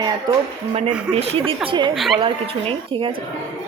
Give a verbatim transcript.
এত মানে বেশি দিচ্ছে বলার কিছু নেই, ঠিক আছে।